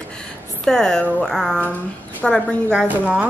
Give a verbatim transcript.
So um thought I'd bring you guys along.